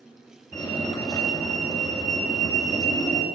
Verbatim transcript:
(no speech)